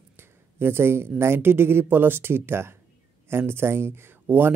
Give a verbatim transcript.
यो चाहिँ ninety degree plus theta end चाहिँ one